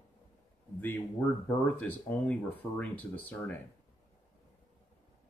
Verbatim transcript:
the word birth is only referring to the surname.